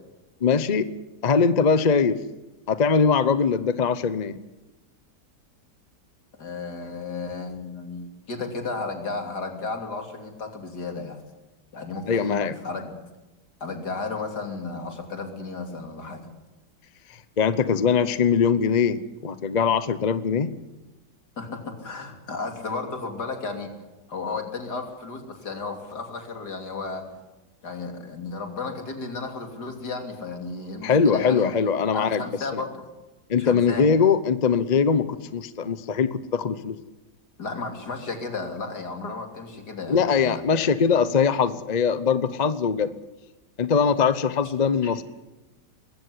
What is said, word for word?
ماشي. هل انت بقى شايف هتعمل ايه مع الراجل اللي اداك ال عشرة جنيه؟ آه يعني كده كده هرجع هرجع له ال عشرة جنيه بتاعته بزياده يعني. يعني ايوه ممكن معاك. ارجع ارجعها له مثلا عشرة آلاف جنيه مثلا ولا حاجه. يعني انت كسبان عشرين مليون جنيه وهترجع له عشرة آلاف جنيه؟ اصل برضه خد بالك يعني، هو هو اداني اه فلوس، بس يعني هو في الاخر يعني هو يعني يعني ربنا كاتب لي ان انا اخد الفلوس دي يعني، فيعني حلو المشكله حلو يعني حلو، انا انا مش معاك. هنساه بس برضه. مش انت من هنساه يعني. غيره انت من غيره ما كنتش مست- مستحيل كنت تاخد الفلوس دي. لا ما مش ماشيه كده، لا هي عمرها ما بتمشي كده لا يعني. يعني ماشيه كده، اصل هي حظ، هي ضربه حظ وجت. انت بقى ما تعرفش الحظ ده من نصب.